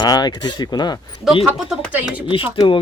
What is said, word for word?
아, 이렇게 들 수 있구나. 너 이, 밥부터 먹자, 이유식부터. 이유식도